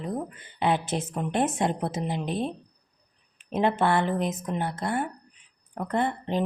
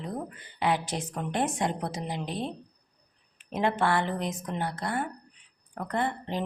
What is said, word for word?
Add చేసుకుంటే సరిపోతుందండి. ఇలా పాలు వేసుకున్నాక ఒక రెండు